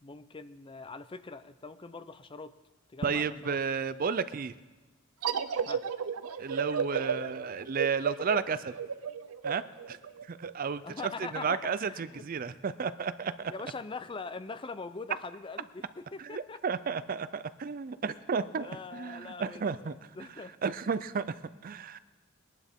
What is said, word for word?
ممكن آه، على فكرة انت ممكن برضو حشرات، تجمع طيب حشرات. آه، بقول لك ايه، ها. لو آه، ل- لو طلع لك اسد، ها، او اكتشفت ان معاك اسد في الجزيره. يا باشا النخلة النخلة موجودة حبيب قلبي. يا لهوي اسود.